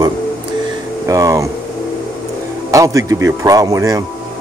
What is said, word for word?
But um, I don't think there'll be a problem with him.